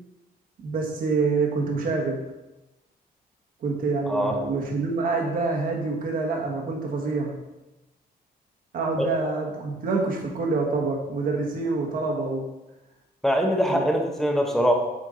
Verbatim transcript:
بس كنت مشاغب. كنت يعني اه. مش اللي هو قاعد بقى هادي وكده، لا انا كنت فظيع. اقعد بقى كنت بنكش في الكل، يعتبر مدرسين وطلبه و... مع ان ده و... حقنا في السن ده بصراحه.